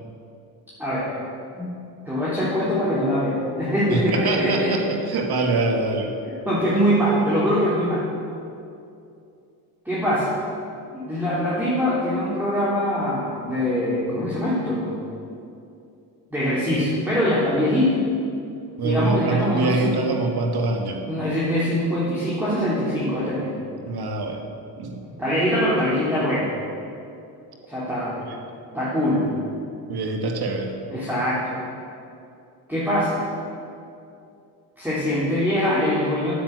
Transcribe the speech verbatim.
A ver, te voy a echar el cuento para que no la veas. Vale, vale, vale. Porque es muy malo, te lo juro que es muy malo. ¿Qué pasa? La, la tipa tiene un programa de, ¿cómo se llama esto? De ejercicio, pero ya está viejita. Digamos que tiene Bueno, como unos viejita como cuántos años. de de cincuenta y cinco a sesenta y cinco va a tener. Ah, bueno. Está viejita, pero está viejita buena. O sea, está, está cool. Viejita chévere. Exacto. ¿Qué pasa? Se siente vieja, el dueño